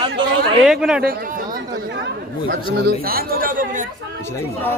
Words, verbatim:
एक मिनट